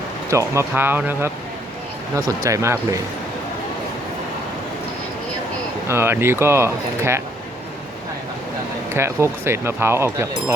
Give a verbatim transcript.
เจาะมะพร้าวนะครับน่าสนใจมากเลยเอออันนี้ก็แคะแคะพวกเศษมะพร้าวออกจาก